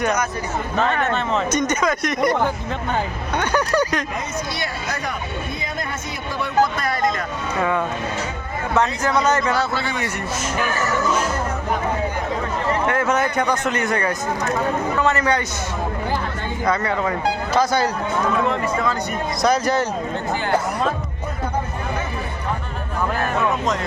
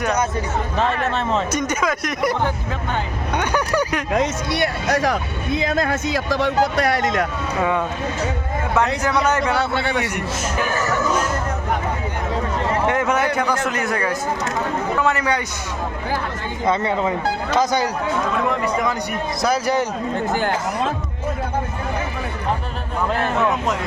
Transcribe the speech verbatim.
নাই নাই মই চিন্তা পারি দিনত নাই গাইস কি আচ্ছা কি এনে হাসি একটা বায়ু করতে আইলিলা হ্যাঁ বাণিজ্য মেলায় বেলা করে গেছি এই ভাই খেতা চলি আছে গাইস মানি গাইস আমি আর মানি কা সাইল মই মিস্টার মানিছি সাইল সাইল